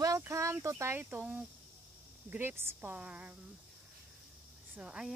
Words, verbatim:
Welcome to Taitung Grapes Farm. So, ayan.